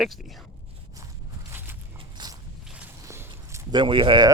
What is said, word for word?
sixty. Then we have